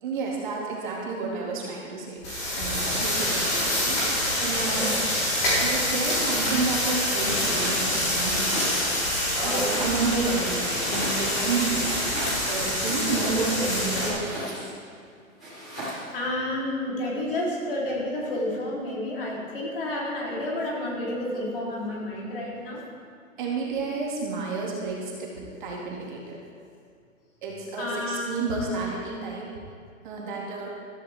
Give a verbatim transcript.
Yes, that's exactly what I was trying to say. And I totally agree with you. And if there is something that is very significant in my life, uh, I remember one day when I was young and uh, very small person, Um, can you just uh, tell me the full form? Maybe I think I have an idea, but I'm not getting the full form on my mind right now. M B T I is Myers-Briggs Typ- Type Indicator. It's a sixteen Um, personality type uh, that uh,